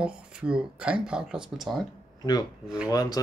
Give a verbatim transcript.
noch für keinen Parkplatz bezahlt. Ja, wir waren